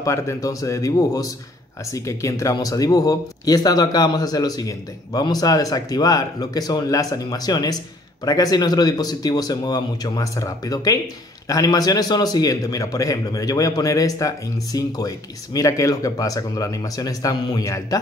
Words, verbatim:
parte entonces de dibujos, así que aquí entramos a dibujo y estando acá vamos a hacer lo siguiente. Vamos a desactivar lo que son las animaciones para que así nuestro dispositivo se mueva mucho más rápido, ¿ok? Las animaciones son lo siguiente, mira, por ejemplo, mira, yo voy a poner esta en cinco equis. Mira qué es lo que pasa cuando la animación está muy alta.